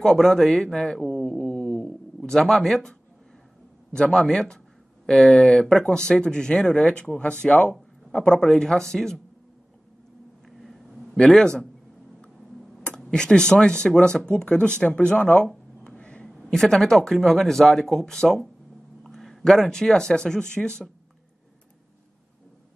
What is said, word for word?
cobrando aí, né, o, o, o desarmamento, desarmamento, é, preconceito de gênero, étnico, racial, a própria lei de racismo. Beleza? Instituições de segurança pública do sistema prisional, enfrentamento ao crime organizado e corrupção, garantir acesso à justiça,